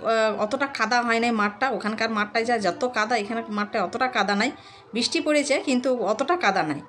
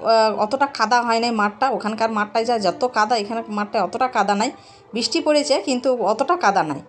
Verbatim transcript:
অতটা কাদা হয় নাই মাঠটা, ওখানকার মাঠটায় যা যত কাদা এখানে মাঠটায় অতটা কাদা নাই। বৃষ্টি পড়েছে কিন্তু অতটা কাদা নাই।